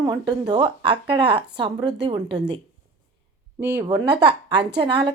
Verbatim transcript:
ఉంటుందో అక్కడ సమృద్ధి ఉంటుంది. నీ ఉన్నత అంచనాలకు